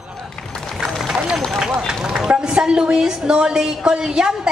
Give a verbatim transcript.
From San Luis Noli Collante.